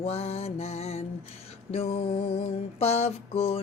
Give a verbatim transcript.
Wanan nung Pasko